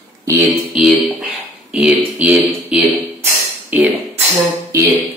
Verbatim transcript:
it, it, it, it, it, it, it.